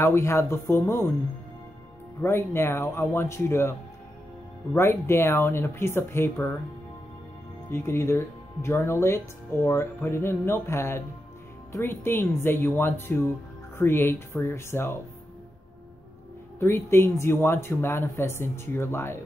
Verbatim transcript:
Now we have the full moon. Right now, I want you to write down in a piece of paper. You could either journal it or put it in a notepad. Three things that you want to create for yourself. Three things you want to manifest into your life.